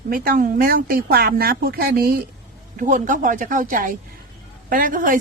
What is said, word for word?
ไม่ต้องไม่ต้องตีความนะพูดแค่นี้ทุกคนก็พอจะเข้าใจไปแล้วก็เคย